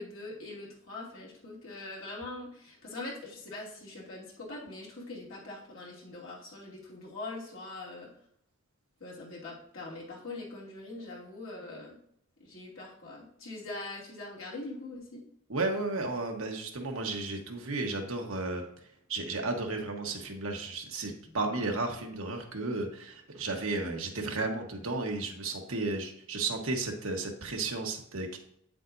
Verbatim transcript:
Le deux et le trois, enfin, je trouve que vraiment parce qu'en fait, je sais pas si je suis un peu un psychopathe, mais je trouve que j'ai pas peur pendant les films d'horreur. Soit je les trouve drôles, soit euh, ouais, ça me fait pas peur. Mais par contre, les Conjuring, j'avoue, euh, j'ai eu peur quoi. Tu les as, tu les as regardés du coup aussi? Ouais, ouais, ouais. euh, bah, justement, moi, j'ai j'ai tout vu et j'adore. euh, j'ai j'ai adoré vraiment ce film-là. Je- C'est parmi les rares films d'horreur que euh, j'avais, euh, j'étais vraiment dedans et je me sentais, je, je sentais cette, cette pression, cette,